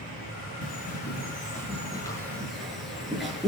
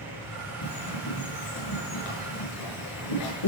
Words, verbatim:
(no speech)